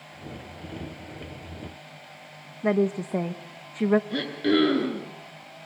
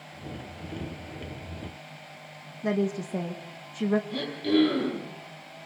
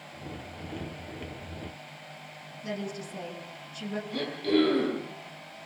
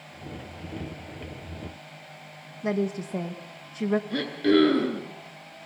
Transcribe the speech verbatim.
That is to say, she re-